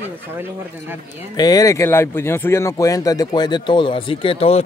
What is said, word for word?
Saberlo ordenar bien. Espere, que la opinión suya no cuenta, es de, de todo, así que todo